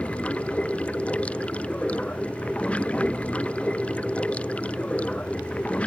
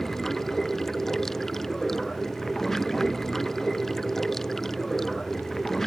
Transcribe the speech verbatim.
(no speech)